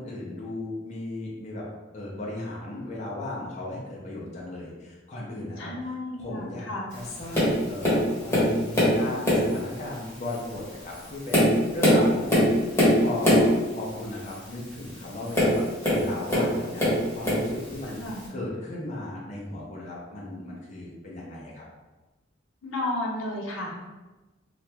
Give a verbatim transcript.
คนอื่นดูมีมีแบบเอ่อบริหารเวลาว่างของเขาให้เกิดประโยชน์จังเลยก่อนอื่นนะคใช่รับผมค่ะอยากค่ะจะทราบเอ่อมันมีเหตุการณ์สถานการณ์บริบทนะครับที่เป็นเรื่องราวของคุณพอพอคุณนะครับนึกถึงคำว่าเวลาเวลาว่างแบบเนี้ยความรู้สึกที่มันค่ะเกิดขึ้นมาในหัวคุณนะครับมันมันคือเป็นยังไงอะครับนอนเลยค่ะ